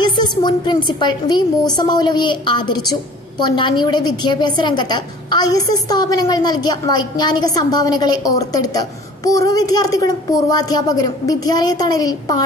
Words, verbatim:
I S S മുൻ principal V Musa മൗലവിയെ ആദരിച്ചു. പൊന്നാനിയുടെ വിദ്യാഭ്യാസ രംഗത്ത് ഐ എസ് എസ് സ്ഥാപനങ്ങൾ നൽകിയ വൈജ്ഞാനിക സംഭാവനകളെ ഓർത്തെടുത്ത് പൂർവ്വ വിദ്യാർത്ഥികളും പൂർവാധ്യാപകരും വിദ്യാലയ തണലിൽ